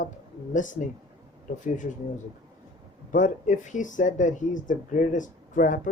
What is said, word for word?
listening to Future's music. But if he said that he's the greatest rapper,